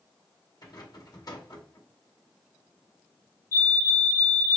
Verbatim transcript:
(no speech)